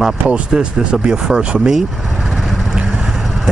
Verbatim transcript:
When I post this, this will be a first for me.